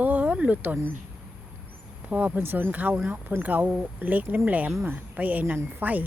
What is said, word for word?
โอ้ลูตนพอเพิ่นสนเขาเนาะเพิ่นก็เอาเล็กแหลมๆอ่ะไปไอ้นั่นไฟ